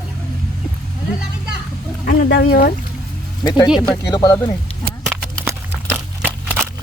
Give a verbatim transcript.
Ano daw yun? May thirty per kilo pala dun eh.